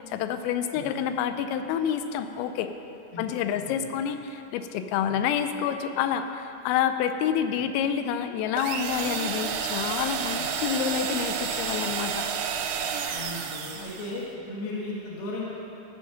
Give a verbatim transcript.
చక్కగా ఫ్రెండ్స్‌తో ఎక్కడికన్నా పార్టీకెళ్తాం నీ ఇష్టం. ఓకే. మంచిగా డ్రెస్ ఏసుకొని లిప్‌స్టిక్ కావాలన్నా ఏసుకోవచ్చు. అలా. అలా ప్రతీదీ డీటెయిల్డ్‌గా ఎలా ఉండాలి అనేది చాలా మంచి విలువలైతే నేర్పించేవాళ్ళనమాట. అయితే ఇప్పుడు మీరు ఇంత దూరం